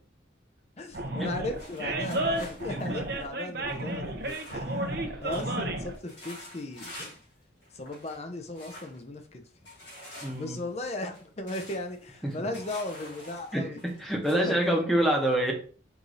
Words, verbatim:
Got it? And it's good. And put that thing back in cake forty the money. Except fifty. صباب بقى عندي إصابة أصلا مزمنة في كتفي. بس والله يعني بلاش دعوة بالبتاع قوي. بلاش رقم كيو العدوية.